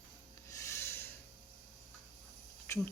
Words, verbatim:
좀